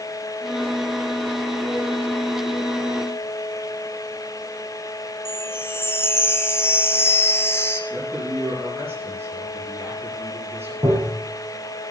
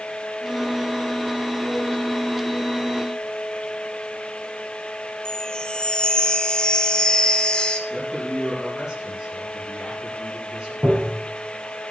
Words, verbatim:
Let the reader arrest himself in the act of reading this book.